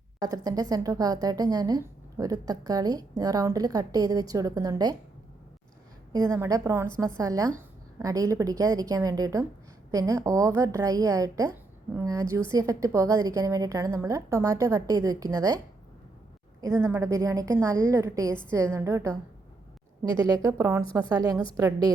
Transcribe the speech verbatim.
പാത്രത്തിൻ്റെ സെൻറ്റർ ഭാഗത്തായിട്ട് ഞാൻ ഒരു തക്കാളി റൗണ്ടിൽ കട്ട് ചെയ്ത് വെച്ച് കൊടുക്കുന്നുണ്ട്. ഇത് നമ്മുടെ പ്രോൺസ് മസാല അടിയിൽ പിടിക്കാതിരിക്കാൻ വേണ്ടിയിട്ടും പിന്നെ ഓവർ ഡ്രൈ ആയിട്ട് ജ്യൂസി എഫക്റ്റ് പോകാതിരിക്കാൻ വേണ്ടിയിട്ടാണ് നമ്മൾ ടൊമാറ്റോ കട്ട് ചെയ്ത് വെക്കുന്നത്. ഇത് നമ്മുടെ ബിരിയാണിക്ക് നല്ലൊരു ടേസ്റ്റ് വരുന്നുണ്ട് കേട്ടോ. ഇനി ഇതിലേക്ക് പ്രോൺസ് മസാല അങ്ങ് സ്പ്രെഡ് ചെയ്ത്